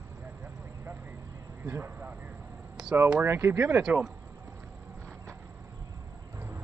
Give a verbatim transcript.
So we're going to keep giving it to them.